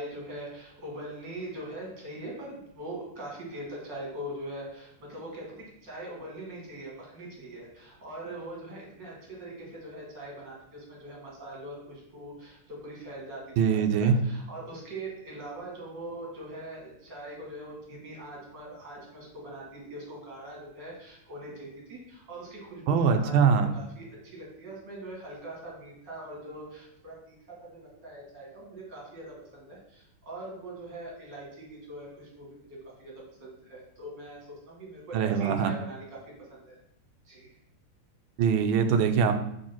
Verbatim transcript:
जो है उबलनी जो है चाहिए, पर वो काफ़ी देर तक चाय को जो है मतलब वो कहते थे कि चाय उबलनी नहीं चाहिए, पकनी चाहिए। और वो जो है इतने अच्छे तरीके से जो है चाय बनाती थी, उसमें जो है मसालों और खुशबू जो पूरी फैल जाती थी जी, जी। अंदर। और उसके अलावा जो वो जो है चाय को जो है वो धीमी आँच पर आँच में उसको बनाती थी, उसको गाढ़ा जो है होने देती थी और उसकी खुशबू जो ओह! है अच्छा। काफ़ी काफ़ी अच्छी लगती है। उसमें जो है हल्का-सा मीठा और जो थोड़ा तीखा-सा जो लगता है चाय का, मुझे काफ़ी ज़्यादा पसंद है। और वो जो है इलायची की जो है खुशबू भी मुझे काफ़ी ज़्यादा पसंद है। तो मैं सोचता हूँ कि मेरे को अरे ऐसी ही वाह! चाय बनानी काफ़ी पसंद है। जी। जी, ये तो देखिए आप